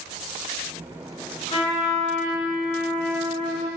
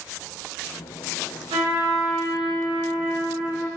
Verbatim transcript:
(no speech)